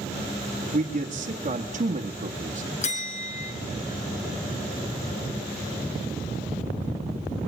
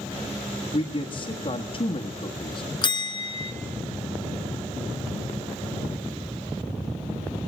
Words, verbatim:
We'd get sick on too many cookies.